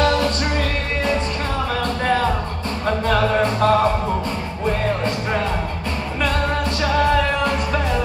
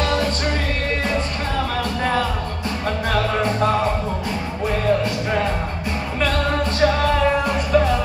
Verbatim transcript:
Another